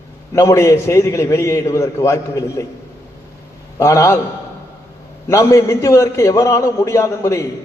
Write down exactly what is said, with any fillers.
நம்முடைய செய்திகளை வெளியிடுவதற்கு வாய்ப்புகள் இல்லை. ஆனால் நம்மை மிஞ்சுவதற்கு எவராலும் முடியாது என்பதை